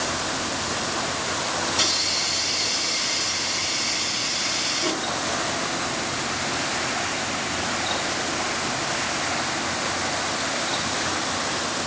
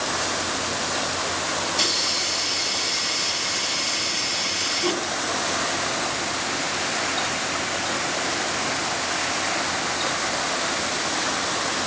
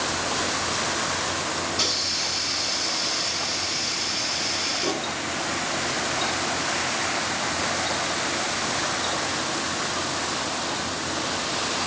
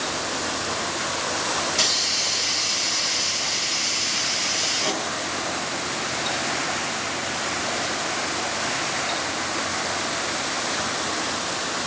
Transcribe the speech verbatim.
(no speech)